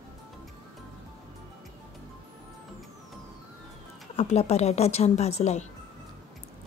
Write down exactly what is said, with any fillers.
आपला पराठा छान भाजला आहे.